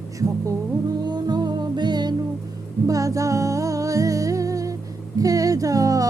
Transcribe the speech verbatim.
সকরুণ বেণু বাজায় কে যা